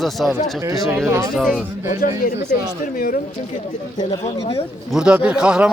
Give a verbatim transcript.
Sağlık. Çok teşekkür ederiz. Sağ olun. Hocam yerimi değiştirmiyorum çünkü te telefon gidiyor. Burada bir kahraman